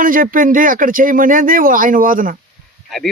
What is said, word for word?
చెప్పింది అక్కడ చేయమనేది ఆయన వాదన.